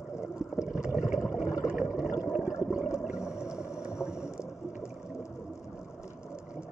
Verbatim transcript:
(no speech)